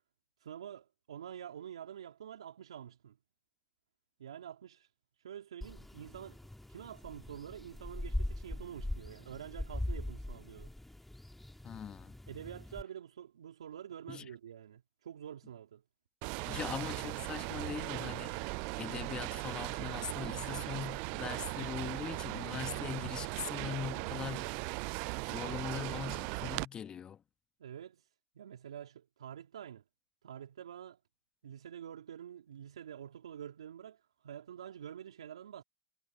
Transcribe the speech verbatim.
Sınavı ona ya onun yardımını yaptığım halde altmış almıştım. Yani altmış, şöyle söyleyeyim, insanın kime atsam bu soruları insanın geçmesi için yapılmamış diyor yani. Öğrenciler kalsın da yapılmış sınav diyor. Hmm. Edebiyatçılar bile bu, sor bu soruları görmez diyordu yani. Çok zor bir sınavdı. Ya ama çok saçma değil mi? Hani edebiyat falan filan aslında lise son dersleri olduğu için üniversiteye giriş kısımlarının o kadar zorlamaları bana çok geliyor. Evet. Ya mesela şu tarihte aynı. Tarihte bana lisede gördüklerim, lisede, ortaokulda gördüklerimi bırak, hayatımda daha önce görmediğim şeylerden bahsediyor.